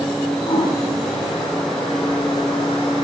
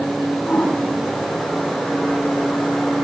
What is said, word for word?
(no speech)